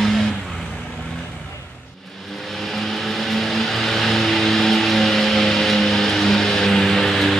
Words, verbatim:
(no speech)